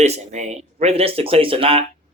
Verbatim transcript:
Listen, man, residential clays are not